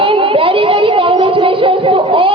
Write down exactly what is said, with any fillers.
Very, very congratulations to all.